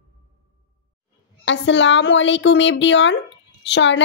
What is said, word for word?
আসসালামু আলাইকুম এভরিওয়ান। স্বর্ণা